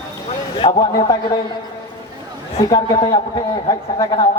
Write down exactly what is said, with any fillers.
अब नेता गिरे शिकार के आप हेज सेटा